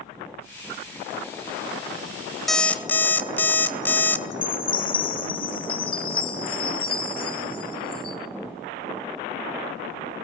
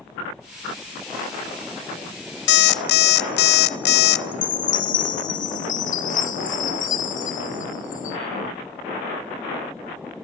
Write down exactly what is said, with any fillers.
(no speech)